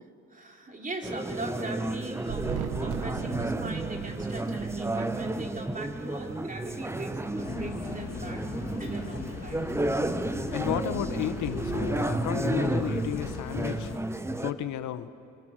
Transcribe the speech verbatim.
Yes, uh, without gravity um, compressing the spine, they can stretch a little, but when they come back to Earth, gravity breaks breaks them back to their normal patterns. And what about eating? So I can't believe that eating a sandwich floating around.